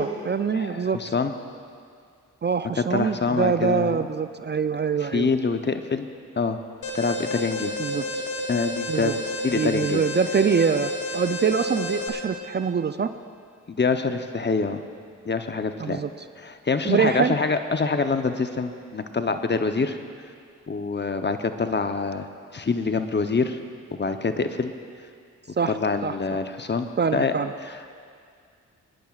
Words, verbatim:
فاهمني؟ بالضبط. حصان؟ آه، وتفتح حصان حصان وبعد ده كده ده بالضبط، أيوه، أيوه، أيوه. فيل وتقفل آه، بتلعب إيطاليان جيم. بالضبط، آآ دي ده بالضبط. دي دي الإيطاليان جيم. بالنسبة ده بيتهيأ لي آه، دي بيتهيأ لي أصلًا دي أشهر افتتاحية موجودة صح؟ دي أشهر افتتاحية آه، دي أشهر حاجة آه، بتتلعب. بالضبط. هي مش أشهر حاجة، أشهر مريحة؟ حاجة أشهر حاجة الLondon system إنك تطلّع بدل الوزير، وبعد كده تطلّع الفيل اللي جنب الوزير، وبعد كده تقفل، صح، وتطلّع ال صح، صح. الحصان. فعلًا، لأ فعلًا.